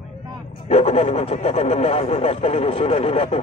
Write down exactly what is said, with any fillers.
Dokumen menciptakan kendaraan bebas penduduk sudah dilakukan.